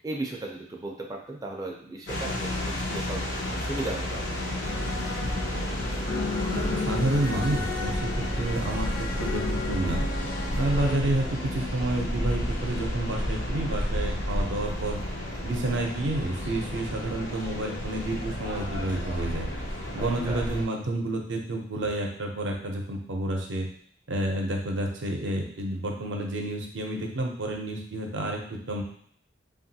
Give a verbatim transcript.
এই বিষয়টা যদি একটু বলতে পারতেন তাহলে বিষয়টা সুবিধা হতো। সাধারণ মানুষ আমার বাজারে হয়তো কিছু সময় অতিবাহিত করে যখন বাসায় ফিরি, বাসায় খাওয়া দাওয়ার পর বিছানায় গিয়ে শুয়ে শুয়ে সাধারণত মোবাইল ফোনে দীর্ঘ সময় অতিবাহিত হয়ে যায়। গণযোগাযোগ মাধ্যমগুলোতে চোখ বুলাই একটার পর একটা যখন খবর আসে, দেখা যাচ্ছে বর্তমানে যে নিউজটি আমি দেখলাম পরের নিউজটি হয়তো আরেকটু